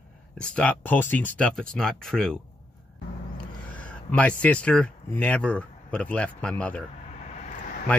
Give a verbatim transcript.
Stop posting stuff that's not true. My sister never would have left my mother. My